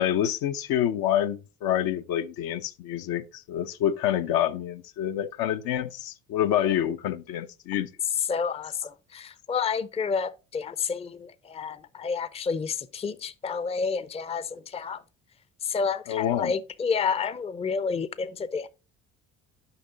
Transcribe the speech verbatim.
I listen to a wide variety of like dance music, so that's what kind of got me into that kind of dance. What about you? What kind of dance do you do? So awesome. Well, I grew up dancing and I actually used to teach ballet and jazz and tap. So I'm Oh, kind of wow. like, yeah, I'm really into dance.